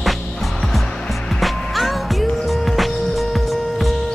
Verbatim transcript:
(no speech)